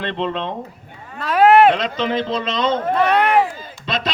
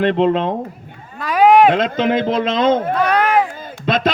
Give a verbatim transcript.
नहीं बोल रहा हूँ, गलत तो नहीं बोल रहा हूँ, बता